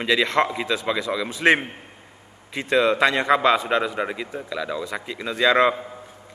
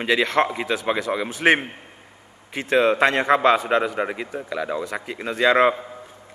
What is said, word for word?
menjadi hak kita sebagai seorang Muslim. Kita tanya khabar saudara-saudara kita. Kalau ada orang sakit kena ziarah,